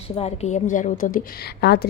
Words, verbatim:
వారికి ఏం జరుగుతుంది, రాత్రి